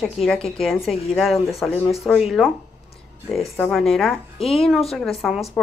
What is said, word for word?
Shakira, que queda enseguida de donde sale nuestro hilo, de esta manera, y nos regresamos por